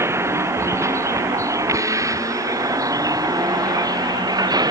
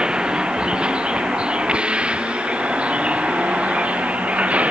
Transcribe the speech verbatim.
(no speech)